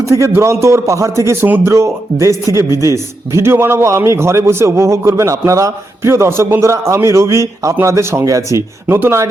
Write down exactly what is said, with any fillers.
থেকে দূরান্তর, পাহাড় থেকে সমুদ্র, দেশ থেকে বিদেশ ভিডিও বানাবো আমি, ঘরে বসে উপভোগ করবেন আপনারা। প্রিয় দর্শক বন্ধুরা, আমি রবি আপনাদের সঙ্গে আছি নতুন